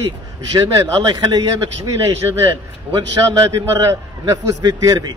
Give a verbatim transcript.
جمال الله يخلي ايامك جميله يا جمال، وان شاء الله هذه المره نفوز بالديربي.